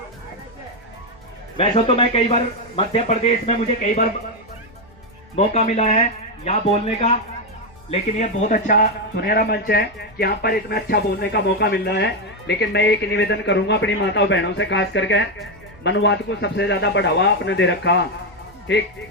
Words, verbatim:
वैसे तो मैं कई बार मध्य प्रदेश में मुझे कई बार मौका मिला है यहाँ बोलने का, लेकिन यह बहुत अच्छा सुनहरा मंच है कि यहाँ पर इतना अच्छा बोलने का मौका मिल रहा है। लेकिन मैं एक निवेदन करूंगा अपनी माताओं बहनों से, खास करके मनुवाद को सबसे ज्यादा बढ़ावा आपने दे रखा, ठीक।